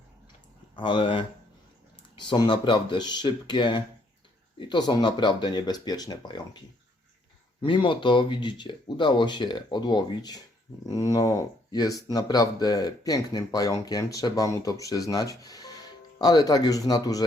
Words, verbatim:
ale są naprawdę szybkie i to są naprawdę niebezpieczne pająki. Mimo to widzicie, udało się odłowić. No, jest naprawdę pięknym pająkiem, trzeba mu to przyznać, ale tak już w naturze